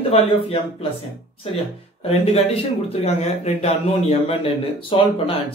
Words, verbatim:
the value of m plus n. சரியா ரெண்டு condition கொடுத்திருக்காங்க, ரெண்டு unknown m and n. Solve பண்ண